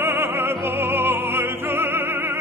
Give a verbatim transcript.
(no speech)